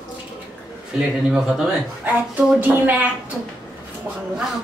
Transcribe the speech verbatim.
প্লেটে নিবা ফাতেমা এত ডিম এত